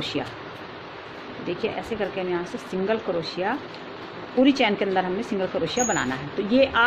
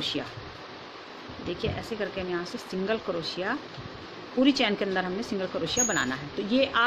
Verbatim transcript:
Crochet. देखिए ऐसे करके यहाँ से सिंगल क्रोशिया पूरी चैन के अंदर हमने सिंगल क्रोशिया बनाना है। तो ये